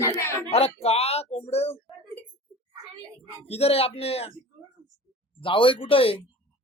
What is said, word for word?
अरे का कोंबडे इधर आहे आपले जावई कुठं आहे?